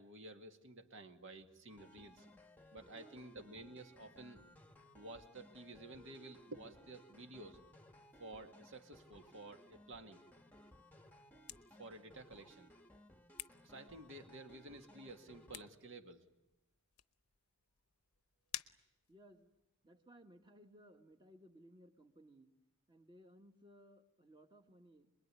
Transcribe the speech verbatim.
we are wasting the time by seeing the reels. But I think the manias often watch the T Vs, even they will watch their videos for successful, for a planning, for a data collection. So I think they, their vision is clear, simple and scalable. Yes, that's why Meta is a Meta is a billionaire company, and they earns uh, a lot of money